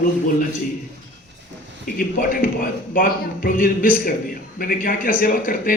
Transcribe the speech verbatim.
बोलना चाहिए। एक इम्पॉर्टेंट बात प्रोविजन मिस कर दिया। मैंने क्या क्या सेवा करते हैं